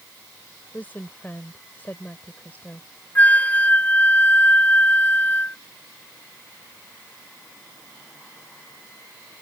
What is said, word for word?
Listen, friend, said Monte Cristo.